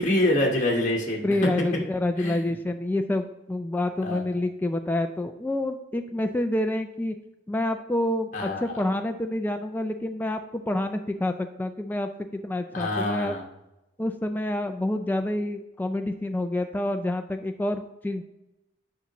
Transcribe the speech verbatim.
Pre राजुलाइजेशन pre राजुलाइजेशन ये सब बात उन्होंने लिख के बताया। तो वो एक मैसेज दे रहे हैं कि मैं आपको अच्छे पढ़ाने तो नहीं जानूंगा, लेकिन मैं आपको पढ़ाने सिखा सकता हूँ कि मैं आपसे कितना अच्छा हूँ। तो मैं उस समय बहुत ज्यादा ही कॉमेडी सीन हो गया था। और जहाँ तक एक और चीज